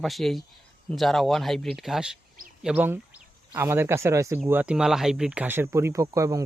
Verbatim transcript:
পাশে এই যারা ওয়ান হাইব্রিড ঘাস এবং আমাদের কাছে রয়েছে গুয়াতিমালা হাইব্রিড ঘাসের পরিপক্ক এবং